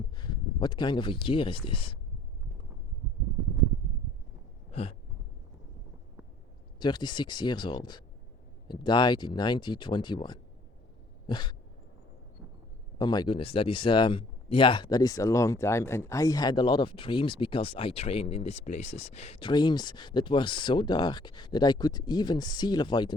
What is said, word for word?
What kind of a year is this? Huh. thirty-six years old. And died in nineteen twenty-one. Oh my goodness, that is, um, yeah, that is a long time. And I had a lot of dreams because I trained in these places. Dreams that were so dark that I could even see Leviathan